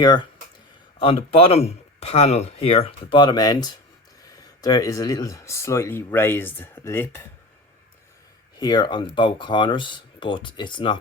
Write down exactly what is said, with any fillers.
Here on the bottom panel here, the bottom end, there is a little slightly raised lip here on the bow corners, but it's not